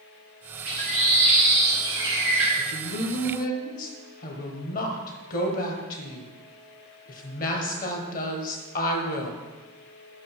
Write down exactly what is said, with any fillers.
If you move the wings, I will not go back to you. If mascot does, I will.